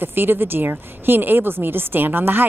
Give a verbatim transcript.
the feet of the deer, he enables me to stand on the height.